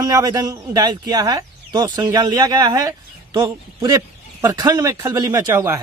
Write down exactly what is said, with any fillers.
हमने आवेदन दायर किया है तो संज्ञान लिया गया है, तो पूरे प्रखंड में खलबली मचा हुआ है।